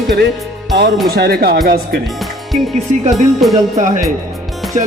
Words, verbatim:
करें और मुशायरे का आगाज़ करें। लेकिन किसी का दिल तो जलता है,